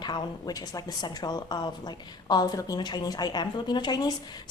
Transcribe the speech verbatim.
town, which is like the central of like all Filipino Chinese. I am Filipino Chinese,